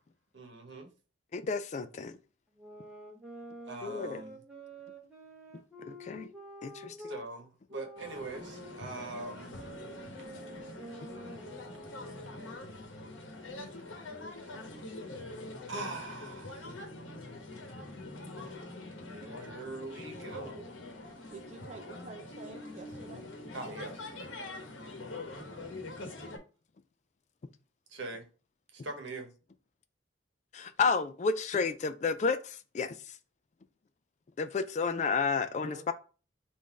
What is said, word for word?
Mm-hmm. Ain't that something? Um, yeah. Okay, interesting. So, but anyways, um, where we go? Did you take the first class yesterday? Oh, yeah. Shay, she's talking to you. Oh, which trade? The, the puts? Yes. The puts on the uh, on the spot.